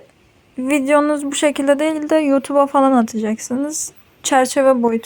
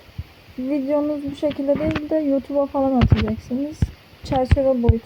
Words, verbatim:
videonuz bu şekilde değil de YouTube'a falan atacaksınız. Çerçeve boyutu